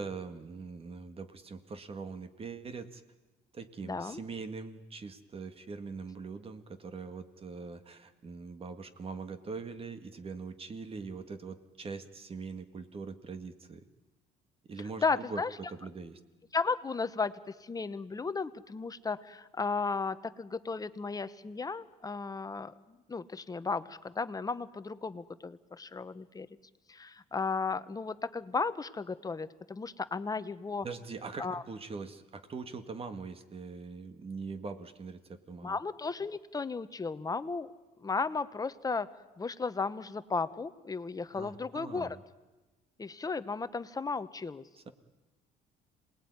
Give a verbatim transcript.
м, допустим, фаршированный перец таким Да. семейным, чисто фирменным блюдом, которое вот э, м, бабушка, мама готовили и тебя научили, и вот это вот часть семейной культуры, традиции? Или, может, Да, ты другое знаешь, я какое-то блюдо есть? я могу назвать это семейным блюдом, потому что, а, так как готовит моя семья, а, ну, точнее, бабушка, да, моя мама по-другому готовит фаршированный перец. А, ну, вот так как бабушка готовит, потому что она его, Подожди, а как а, так получилось? А кто учил-то маму, если не бабушкин рецепт у мамы? маму тоже никто не учил. Маму мама просто вышла замуж за папу и уехала в другой Ага. город. И все, и мама там сама училась. Са